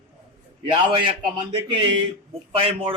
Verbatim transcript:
యాభై ఒక్క మందికి ముప్పై మూడు